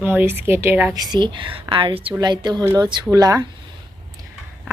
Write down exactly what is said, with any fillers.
মরিচ কেটে রাখছি আর চুলাইতে হলো ছোলা